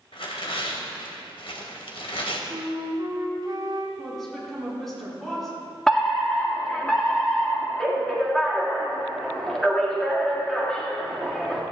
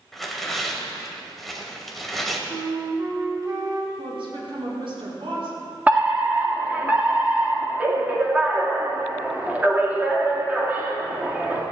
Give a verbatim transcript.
What's become of Mister Watson? This is a fire alert. Await further instructions.